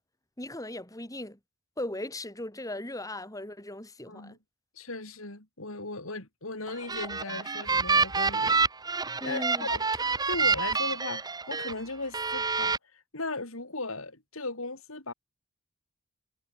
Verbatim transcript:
你可能也不一定会维持住这个热爱或者说这种喜欢。确实，我我我我能理解你在说什么的观点。但是对我来说的话，我可能就会思考，那如果这个公司把